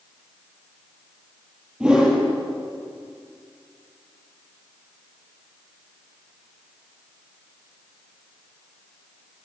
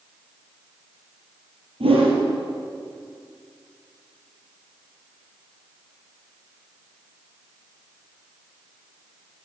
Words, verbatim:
(no speech)